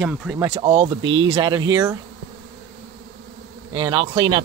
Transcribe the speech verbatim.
pretty much all the bees out of here. And I'll clean up